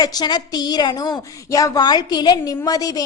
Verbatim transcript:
பிரச்சனை தீரணும், என் வாழ்க்கையில நிம்மதி